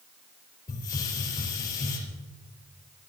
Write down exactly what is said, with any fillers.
(no speech)